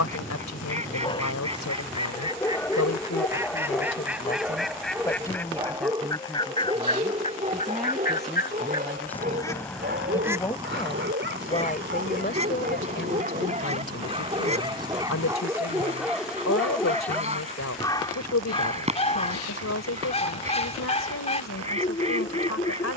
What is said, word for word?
walking up to him in a wild sort of manner, going through a command to listen, but doing it without any previous warning, is a man of business and who understands him. He won't come. Why, then you must go over to Islington and find him before lunch on the Tuesday morning, or I'll go to him myself, which will be better. Well, as well as I did one. He was not so amusing as he seemed to talk about